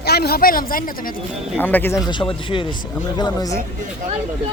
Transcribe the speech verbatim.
আমি হপাইলাম জানি না তুমি আমরা কি জানতো সবাই তো শুয়ে রয়েছে আমরা গেলাম ওই যে